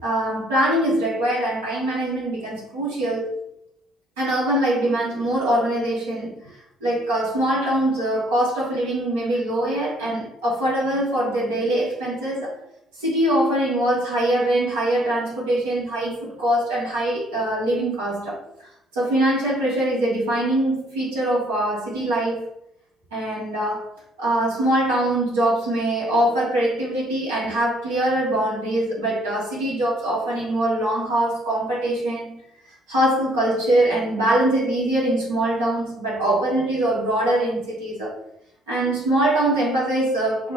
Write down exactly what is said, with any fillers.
Um, planning is required and time management becomes crucial, and urban life demands more organization. Like uh, small towns, uh, cost of living may be lower and affordable for their daily expenses. City often involves higher rent, higher transportation, high food cost, and high uh, living cost. So financial pressure is a defining feature of uh, city life, and uh, uh, small town jobs may offer predictability and have clearer boundaries, but uh, city jobs often involve long hours, competition, hustle culture, and balance is easier in small towns, but opportunities are broader in cities. And small towns emphasize uh,